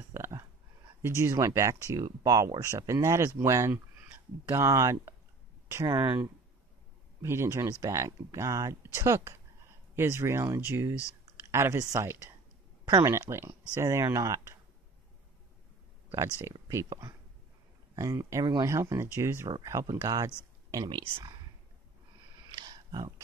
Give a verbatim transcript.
uh, the Jews went back to Baal worship, and that is when God turned, he didn't turn his back, God took Israel and Jews out of his sight permanently, so they are not God's favorite people. And everyone helping the Jews were helping God's enemies. Okay.